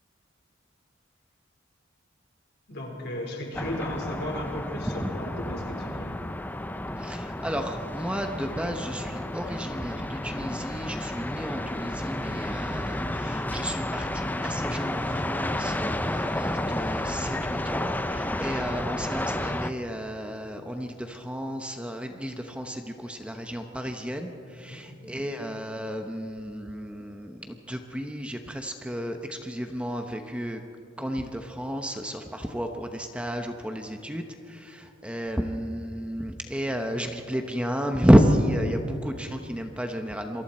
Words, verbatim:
Donc, euh, je serais curieux d'en savoir un peu plus sur ton, ton perspective. Alors, moi, de base, je suis originaire de Tunisie. Je suis né en Tunisie, mais euh, je suis parti assez jeune en France, euh, à l'âge de sept huit ans. Et euh, on s'est installé euh, en Île-de-France. Euh, L'Île-de-France, c'est du coup, c'est la région parisienne. Et euh, depuis, j'ai presque exclusivement vécu qu'en Île-de-France, sauf parfois pour des stages ou pour les études. Euh, et euh, je m'y plais bien, même si euh, il y a beaucoup de gens qui n'aiment pas généralement